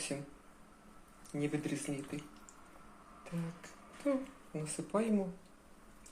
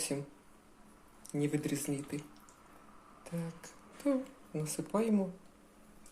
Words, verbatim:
не відрізнити. Так, то насипаємо